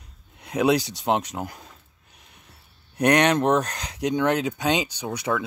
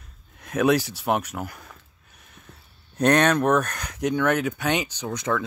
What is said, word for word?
at least it's functional. And we're getting ready to paint, so we're starting